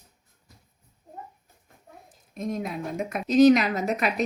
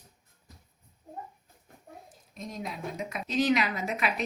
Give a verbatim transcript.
இனி நான் வந்து இனி நான் வந்து கட்டி